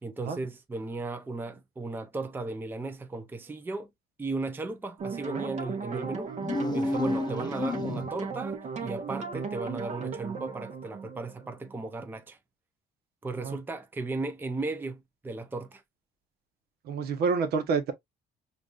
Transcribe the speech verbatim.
Y Ajá. entonces venía una, una torta de milanesa con quesillo y una chalupa, así venía en el, en el menú. Y dije, bueno, te van a dar una torta y aparte te van a dar una chalupa para que te la prepares aparte como garnacha. Pues Ajá. resulta que viene en medio de la torta. Como si fuera una torta de tamal.